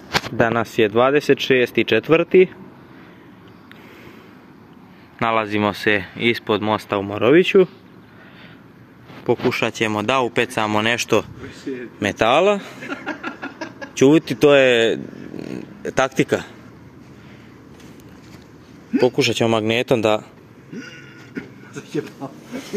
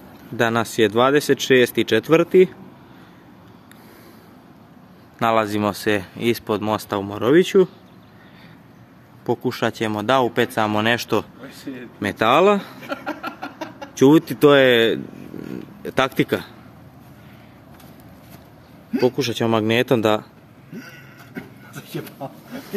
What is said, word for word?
Danas je dvadeset šesti četvrti Nalazimo se ispod mosta u Moroviću. Pokušat ćemo da upecamo nešto metala. Čuti, to je taktika. Pokušat ćemo magnetom da...